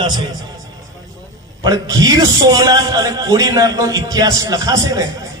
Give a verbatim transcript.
પણ ગીર સોમનાથ અને કોડીનાથનો ઇતિહાસ લખાશે ને